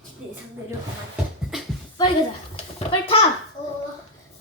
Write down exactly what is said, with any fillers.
내 손으로. 빨리 가자. 빨리 타. 어.